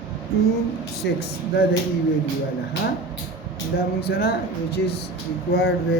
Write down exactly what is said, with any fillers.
two six دا د ای ویلیو والا ها دا موږ سره which is required